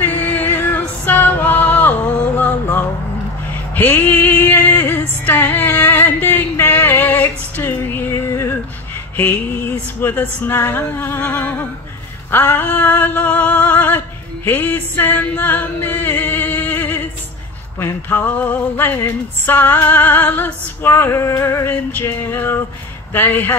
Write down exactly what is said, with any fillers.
Feel so all alone. He is standing next to you. He's with us now. Our Lord, He's in the midst. When Paul and Silas were in jail, they had